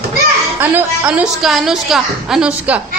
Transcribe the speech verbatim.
Anu Anushka Anushka Anushka